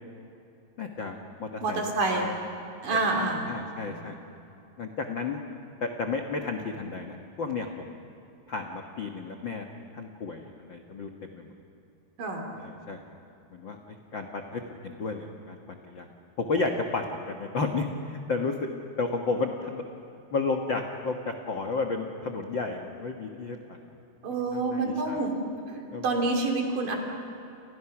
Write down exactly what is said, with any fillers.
น่าจะมอเตอร์ไซค์ มอเตอร์ไซค์ อแล้ว า อา ๆ ใช่ ๆ หลังจากนั้น แต่ แต่ไม่ ไม่ทันทีทันใดนะ ช่วงเนี้ยผม ผ่านมาปีหนึ่งแล้วแม่ท่านป่วยอะไรก็ไม่รู้เต็มไปหมด ค่ใะ ช่ ๆ เหมือนว่า เฮ้ย การปั่น เฮ้ย ผมเห็นด้วยเลย การปั่นจักรยาน ผมก็อยากจะปั่นเหมือนกันใน ตอนนี้ แต่รู้สึก แต่ของผมมัน ถนน มันลงจาก ลงจากหอแล้วมันเป็นถนนใหญ่ ไม่มีที่ให้ปั่น เออ ค่อนข้างมันตยาก้อง ก เออ ตอนนี้ชีวิตคุณ อะ